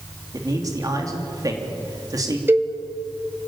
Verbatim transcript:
It needs the eyes of faith to see.